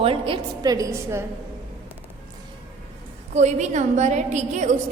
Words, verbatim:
called its producer। कोई भी number है, ठीक है, उसके